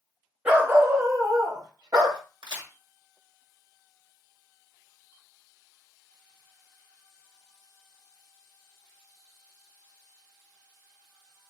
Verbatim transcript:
(no speech)